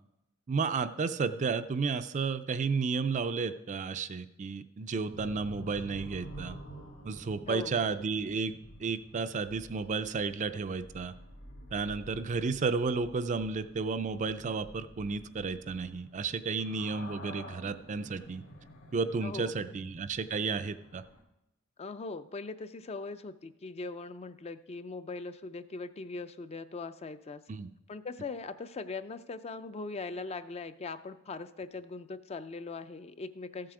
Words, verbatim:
मग आता सध्या तुम्ही असं काही नियम लावलेत का असे, की जेवताना मोबाईल नाही घ्यायचा, झोपायच्या हो. आधी एक एक तास आधीच मोबाईल साइडला ठेवायचा. त्यानंतर घरी सर्व लोकं जमलेत तेव्हा मोबाईलचा वापर कोणीच करायचा नाही. असे काही नियम वगैरे घरातल्यांसाठी किंवा हो. तुमच्यासाठी असे काही आहेत का? अ, हो. पहिले तशी सवयच होती, की जेवण म्हटलं, की मोबाईल असू द्या किंवा टीव्ही असू द्या, तो असायचाच. हं, पण कसं आहे, आता सगळ्यांनाच त्याचा अनुभव यायला लागलाय, की आपण फारच त्याच्यात गुंतत चाललेलो आहे. एकमेकांशी